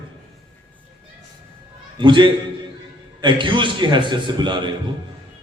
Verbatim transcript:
मुझे एक्यूज की हैसियत से बुला रहे हो,